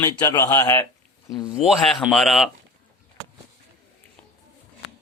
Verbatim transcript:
में चल रहा है वो है हमारा